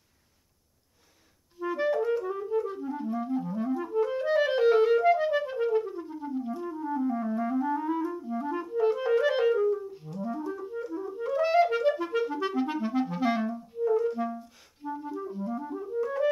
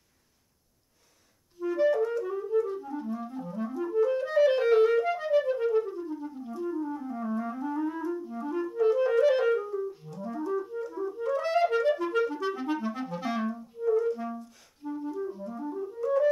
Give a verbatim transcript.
(no speech)